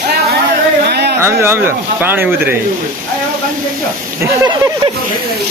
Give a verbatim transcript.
આમ જો આમ જો પાણી ઉતરે